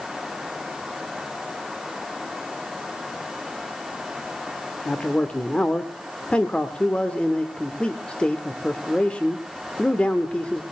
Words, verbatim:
After working an hour, Pencroft, who was in a complete state of perspiration, threw down the pieces